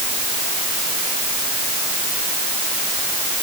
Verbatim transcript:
(no speech)